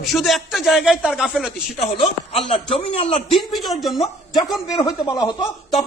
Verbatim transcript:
শুধু একটা জায়গায় তার গাফেলতি, সেটা হলো আল্লাহর জমিনে আল্লাহর দ্বীন বিজয়ের জন্য যখন বের হইতে বলা হতো তখন